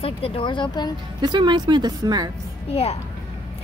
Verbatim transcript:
Like the doors open. This reminds me of the Smurfs. Yeah.